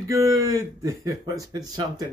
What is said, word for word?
Good. Was it something?